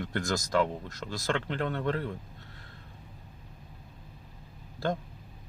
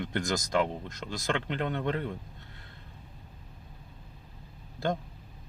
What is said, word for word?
під заставу вийшов. За сорок мільйонів гривень. Да.